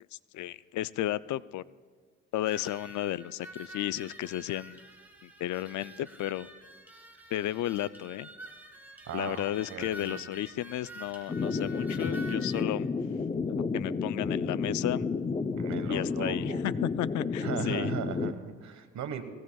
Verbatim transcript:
este, este dato por toda esa onda de los sacrificios que se hacían anteriormente, pero te debo el dato, ¿eh? Ah, La verdad es que de los orígenes no, no sé mucho, yo solo que me pongan en la mesa me y lo hasta ahí. tomo. Sí. No, mi,